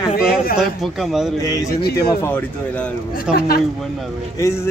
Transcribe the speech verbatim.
Está, está de poca madre, güey. Ese es mi tema favorito del álbum. Está muy buena, güey.